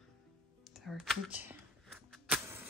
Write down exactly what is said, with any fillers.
Так, ведь